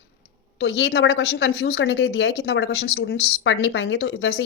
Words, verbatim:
तो ये इतना बड़ा क्वेश्चन कंफ्यूज करने के लिए दिया है कि इतना बड़ा क्वेश्चन स्टूडेंट्स पढ़ नहीं पाएंगे, तो वैसे